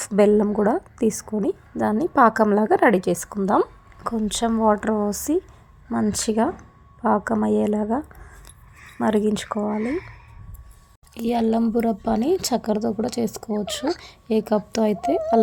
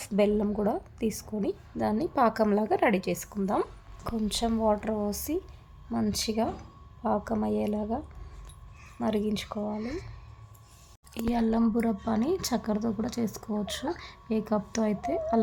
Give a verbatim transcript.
బెల్లం కూడా తీసుకొని దాన్ని పాకంలాగా రెడీ చేసుకుందాం. కొంచెం వాటర్ పోసి మంచిగా పాకం అయ్యేలాగా మరిగించుకోవాలి. ఈ అల్లం బురబ్బాని చక్కెరతో కూడా చేసుకోవచ్చు. ఏ కప్తో అయితే